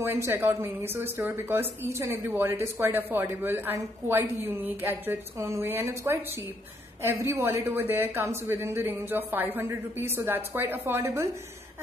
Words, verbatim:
Go and check out Miniso store because each and every wallet is quite affordable and quite unique at its own way, and it's quite cheap. Every wallet over there comes within the range of five hundred rupees, so that's quite affordable.